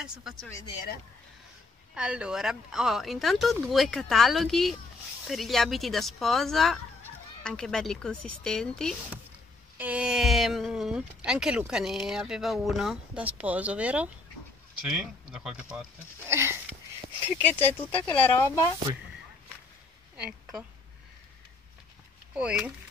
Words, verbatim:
Adesso faccio vedere. Allora, ho intanto due cataloghi per gli abiti da sposa, anche belli consistenti, e anche Luca ne aveva uno da sposo, vero? Sì, da qualche parte. Perché c'è tutta quella roba. Qui. Ecco. Poi